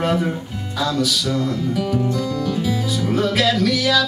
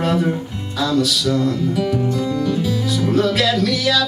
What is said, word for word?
brother, I'm a son. So look at me, I